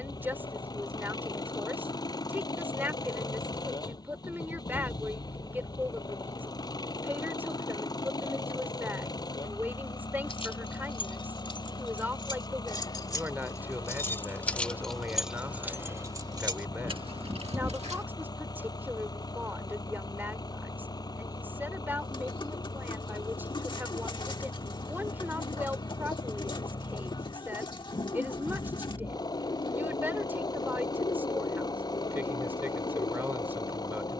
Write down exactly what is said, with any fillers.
Just as he was mounting his horse, "Take this napkin and this cake and put them in your bag where you can get hold of them easily." Peter took them and put them into his bag, and waving his thanks for her kindness, he was off like the wind. You are not to imagine that it was only at Nauheim that we met. Now the fox was particularly fond of young magpies, and he set about making a plan by which he could have one within. "One cannot dwell properly in this cave," he said. "It is much too dim. You had better take the body to the storehouse." Taking his stick and some Rollins something about to